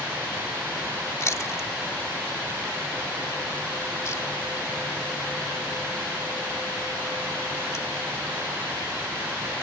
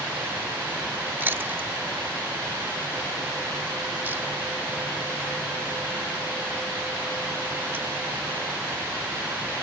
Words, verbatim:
(no speech)